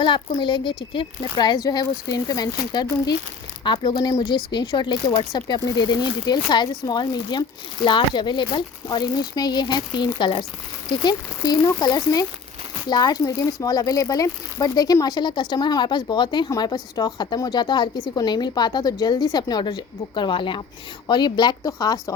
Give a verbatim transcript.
कल आपको मिलेंगे, ठीक है। मैं प्राइस जो है वो स्क्रीन पे मेंशन कर दूंगी, आप लोगों ने मुझे स्क्रीनशॉट लेके व्हाट्सएप पे अपनी दे देनी है detail. Size small, medium, large available और इमेज में ये हैं तीन कलर्स, ठीक है। तीनों कलर्स में लार्ज, मीडियम, स्मॉल अवेलेबल है। बट देखिए माशाल्लाह कस्टमर हमारे पास बहुत हैं, हमारे पास स्टॉक ख़त्म हो जाता है, हर किसी को नहीं मिल पाता, तो जल्दी से अपने ऑर्डर बुक करवा लें आप। और ये ब्लैक तो ख़ास तौर